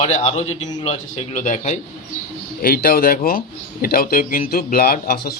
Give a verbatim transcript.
পরে আরও যে ডিমগুলো আছে সেগুলো দেখাই। এইটাও দেখো, এটাও তো কিন্তু ব্লাড আসা